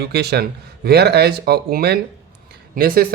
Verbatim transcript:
education, whereas a woman necessary